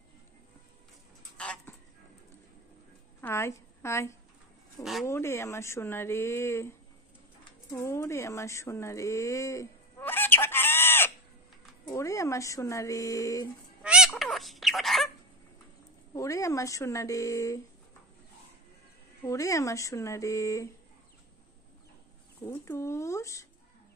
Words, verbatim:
আয় আয় ওরে আমার সোনা রে ওরে আমার সোনা রে ওরে আমার সোনা রে ওরে আমার সোনা রে ওরে আমার সোনা রে কুটুস